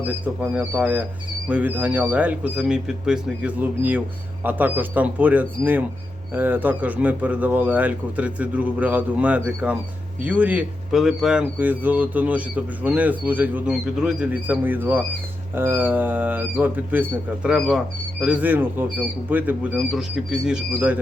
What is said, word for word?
Хто пам'ятає, ми відганяли Ельку, це мій підписник із Лубнів, а також там поряд з ним також ми передавали Ельку в тридцять другу бригаду медикам Юрі Пилипенко із Золотоноші, тобто вони служать в одному підрозділі, і це мої два, е, два підписника. Треба резину хлопцям купити буде, ну трошки пізніше, дайте